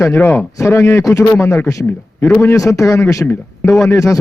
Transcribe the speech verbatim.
아니라 사랑의 구주로 만날 것입니다. 여러분이 선택하는 것입니다. 너와 내 자손